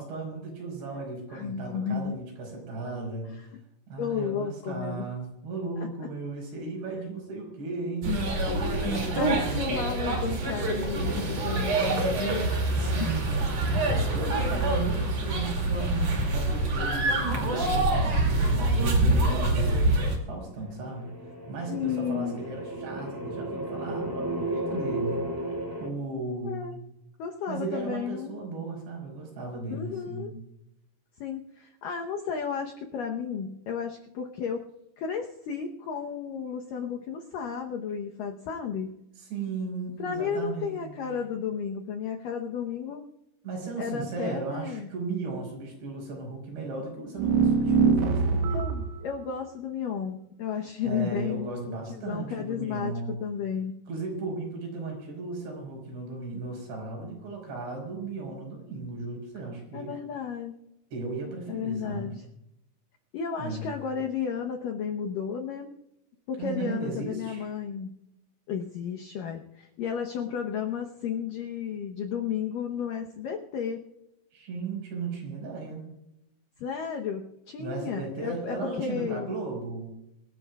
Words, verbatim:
Então é muito tiozão, ele comentava cada videocassetada. Ô Ah, eu louco, meu. gostava. Ô louco, meu, esse aí vai de não sei o quê, hein? Aí filmava aquele cara assim, filmando. Era muito difícil de Faustão, sabe? Mas se a pessoa falasse que ele era chato, ele já vinha falar o jeito dele. O... Mas Gostava ele era uma também. pessoa boa, sabe? Eu gostava dele, Uhum, assim. sim. Ah, eu não sei, eu acho que pra mim, eu acho que porque eu cresci com o Luciano Huck no sábado e Fábio, sabe? Sim, Pra mim ele não tem a exatamente. cara do domingo, pra mim a cara do domingo Mas sendo era sincero, eu acho que até. o Mion substituiu o Luciano Huck melhor do que o Luciano Huck substituiu o Faustão. Eu, eu gosto do Mion. Eu acho ele É, eu bem gosto tizão bastante do carismático Mion. também. Inclusive, por mim, podia ter mantido o Luciano Huck no domingo, no sábado e colocado o Mion no domingo, juro pra você. Acho É que verdade, eu ia é preferir, sabe? verdade. E eu acho que É. agora a Eliana também mudou, né? Porque a Ainda ainda Eliana também, minha existe? mãe, existe, uai. E ela tinha um programa assim de, de domingo no S B T. Gente, eu não tinha ideia. Sério? No Tinha. S B T, Eu- é ela não tinha ido pra porque Globo?